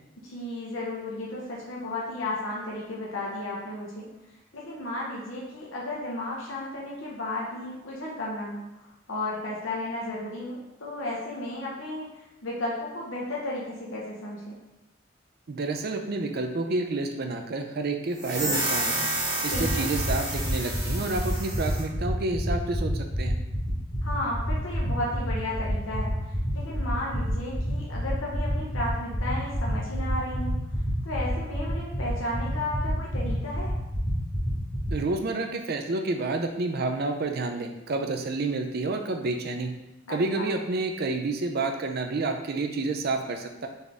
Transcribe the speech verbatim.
जी, ज़रूर। ये तो सच में बहुत ही आसान तरीके बता दिए आपने मुझे। लेकिन मान लीजिए कि अगर दिमाग शांत करने के बाद भी उलझन कम ना हो और फैसला लेना ज़रूरी हो, तो ऐसे में अपने विकल्पों को बेहतर तरीके से कैसे समझें? दरअसल अपने विकल्पों की एक लिस्ट बनाकर हर एक के फायदे नुकसान लिखें। इससे ठीक है। चीज़ें साफ दिखने लगती हैं और आप अपनी प्राथमिकताओं के हिसाब से सोच सकते हैं। हाँ, फिर तो ये बहुत ही बढ़िया तरीका है। लेकिन मान लीजिए कि अगर कभी अपनी प्राथमिकताएँ समझ ही ना आ रही हों, तो ऐसे में उन्हें पहचानने का क्या कोई तरीका है? रोज़मर्रा के फैसलों के बाद अपनी भावनाओं पर ध्यान दें, कब तसल्ली मिलती है और कब बेचैनी। कभी अच्छा। कभी अपने करीबी से बात करना भी आपके लिए चीज़ें साफ कर सकता है।